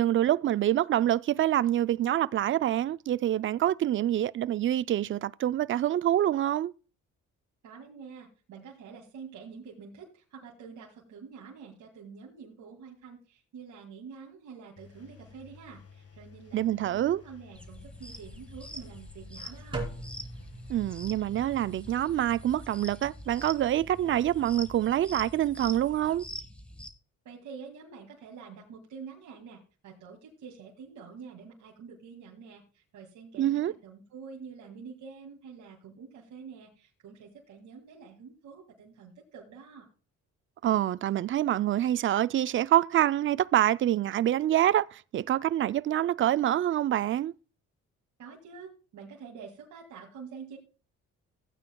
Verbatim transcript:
Từng đôi lúc mình bị mất động lực khi phải làm nhiều việc nhỏ lặp lại á bạn. Vậy thì bạn có cái kinh nghiệm gì á để mà duy trì sự tập trung với cả hứng thú luôn không? Có đó nha, bạn có thể là xen kẽ những việc mình thích hoặc là tự đặt phần thưởng nhỏ nè cho từng nhóm nhiệm vụ hoàn thành, như là nghỉ ngắn hay là tự thưởng ly cà phê đi ha. Rồi nhìn Để lại mình thành quả thử. bản thân nè cũng giúp duy trì hứng thú khi mà làm việc nhỏ đó. Ừm, nhưng mà nếu làm việc nhóm mai cũng mất động lực á, bạn có gợi ý cách nào giúp mọi người cùng lấy lại cái tinh thần luôn không? Vậy thì á, nhóm bạn có thể là đặt mục tiêu ngắn hạn nè và tổ chức chia sẻ tiến độ nha, để mà ai cũng được ghi nhận nè. Rồi xen kẽ Ừm những hứm. hoạt động vui như là mini game hay là cùng uống cà phê nè, cũng sẽ giúp cả nhóm lấy lại hứng thú và tinh thần tích cực đó. Ờ, tại mình thấy mọi người hay sợ chia sẻ khó khăn hay thất bại tại vì ngại bị đánh giá đó. Vậy có cách nào giúp nhóm nó cởi mở hơn không bạn? Có chứ, bạn có thể đề xuất á, tạo không gian chia